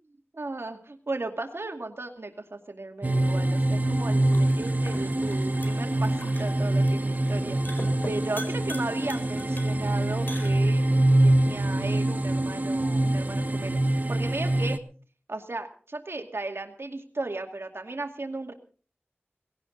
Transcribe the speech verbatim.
Ah, bueno, pasaron un montón de cosas en el medio igual, o sea, es como el, es el, el primer pasito de todo lo que es la historia. Pero creo que me habías mencionado que tenía él un hermano, un hermano gemelo. Porque medio que, o sea, yo te, te adelanté la historia, pero también haciendo un